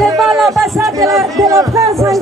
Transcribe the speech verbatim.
Devant l'ambassade de la, de la France